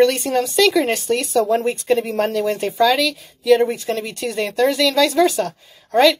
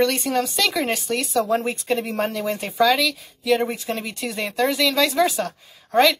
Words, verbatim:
releasing them synchronously, so one week's going to be Monday, Wednesday, Friday, the other week's going to be Tuesday and Thursday, and vice versa. All right?